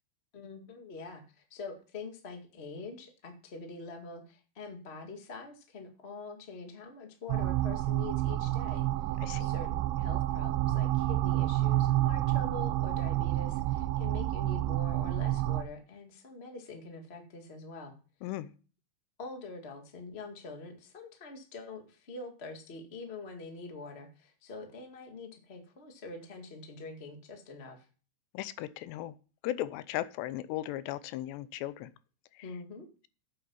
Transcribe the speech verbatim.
Hmm, yeah. So things like age, activity level, and body size can all change how much water a person needs each day. I see. Certain health problems like kidney issues, heart trouble, or diabetes can make you need more or less water, and some medicine can affect this as well. Mm, Older adults and young children sometimes don't feel thirsty even when they need water, so they might need to pay closer attention to drinking just enough. that's good to know. Good to watch out for in the older adults and young children. Hmm.